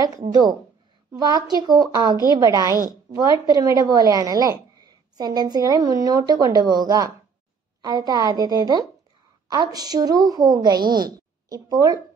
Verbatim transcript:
दो വാക്യ को आगे बढ़ाएं വേർഡ് പിരമിഡ് പോലെയാണ് അല്ലേ സെന്റൻസുകളെ മുന്നോട്ട് കൊണ്ടുപോവുക അടുത്ത ആദ്യത്തേത് अब शुरू हो गई ഇപ്പോൾ